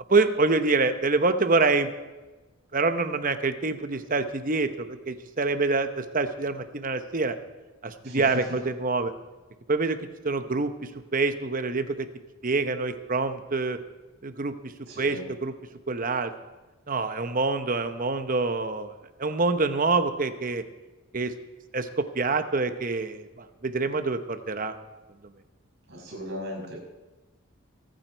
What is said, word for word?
Poi voglio dire, delle volte vorrei però non ho neanche il tempo di starci dietro, perché ci sarebbe da da starci dal mattino alla sera a studiare cose nuove. Perché poi vedo che ci sono gruppi su Facebook, per esempio, che ti spiegano i prompt, eh, gruppi su questo, Sì. gruppi su quell'altro. No, è un mondo è un mondo è un mondo nuovo che che che s è scoppiato e che, bah, vedremo dove porterà, secondo me. Assolutamente.